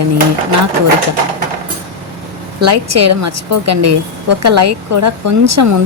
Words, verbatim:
అని నా కోరిక. లైక్ చేయడం మర్చిపోకండి. ఒక లైక్ కూడా కొంచెం